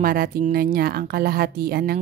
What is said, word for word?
marating na niya ang kalahatian ng